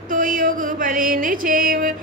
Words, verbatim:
तो योग बलिन छेव